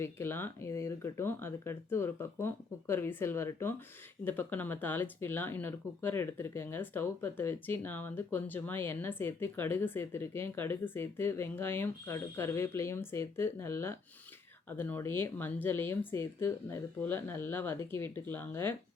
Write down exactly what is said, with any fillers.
வைக்கலாம். இது இருக்கட்டும். அதுக்கடுத்து ஒரு பக்கம் குக்கர் விசில் வரட்டும். இந்த பக்கம் நம்ம தாளிச்சு விடலாம். இன்னொரு குக்கர் எடுத்துருக்கேங்க. ஸ்டவ் பற்ற வச்சு நான் வந்து கொஞ்சமாக எண்ணெய் சேர்த்து கடுகு சேர்த்துருக்கேன். கடுகு சேர்த்து வெங்காயம் கடு கருவேப்பிலையும் சேர்த்து நல்லா அதனுடைய மஞ்சளையும் சேர்த்து இது போல் நல்லா வதக்கி விட்டுக்கலாங்க.